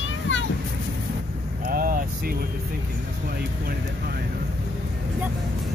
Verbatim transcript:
Ah, I see what you're thinking. That's why you pointed it high, huh? Yep.